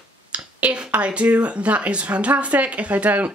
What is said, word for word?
If I do, that is fantastic. If I don't,